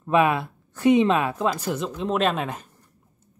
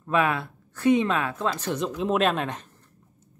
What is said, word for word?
Và khi mà các bạn sử dụng cái model này này,